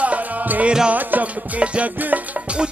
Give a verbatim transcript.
तेरा चमके जग